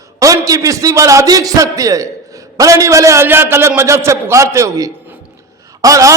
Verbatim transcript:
उनकी पिछली बार अधिक शक्ति है। बरनी वाले अलिया अलग मजहब से पुकारते होगी और